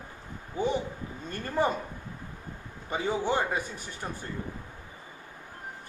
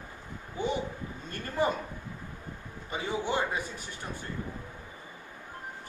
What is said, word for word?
वो मिनिमम प्रयोग हो एड्रेसिंग सिस्टम से ही हो।